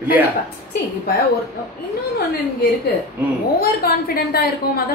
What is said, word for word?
இல்லையா? சரி, இப்ப ஒரு இன்னொன்னு ஒண்ணு இங்க இருக்கு. ஓவர் கான்ஃபிடென்ட்டா இருக்கும்.